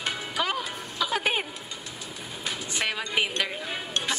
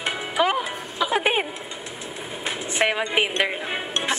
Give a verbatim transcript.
Oh, ako din. Sa'yo mag-Tinder.